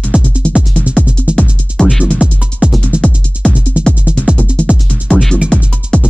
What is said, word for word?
(no speech)